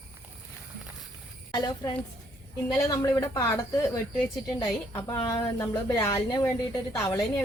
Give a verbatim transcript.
Hello friends, ഇന്നലെ നമ്മളിവിടെ പാടത്ത് വെട്ടുവെച്ചിട്ടുണ്ടായി. അപ്പോൾ നമ്മൾ ബ്രാലിന് വേണ്ടിയിട്ട് ഒരു തവളേനെ